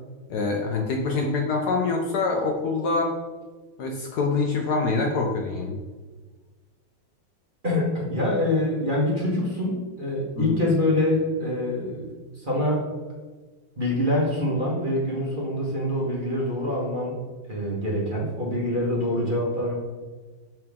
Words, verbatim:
Ee, hani tek başına gitmekten falan mı yoksa okulda böyle sıkıldığın için falan neyden korkuyordun yani? Ya e, yani bir çocuksun. E, Hı ilk hı. kez böyle e, sana bilgiler sunulan ve günün sonunda senin de o bilgileri doğru alman e, gereken, o bilgilere de doğru cevaplar